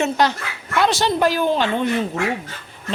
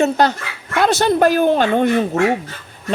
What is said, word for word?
Para saan ba yung, ano, yung groove?